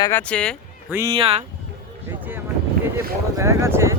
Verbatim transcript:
bag আছে হুইয়া, এই যে আমার এই যে বড় ব্যাগ আছে